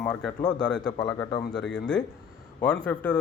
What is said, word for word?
మార్కెట్లో ధర అయితే పలకటం జరిగింది. One fifty